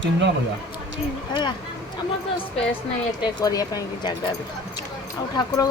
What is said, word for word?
ତିନି ଜଣ କରିବା ହେଲା। ଆମର ତ ସ୍ପେସ୍ ନାହିଁ ଏତେ କରିବା ପାଇଁ କି ଜାଗା ବି। ଆଉ ଠାକୁର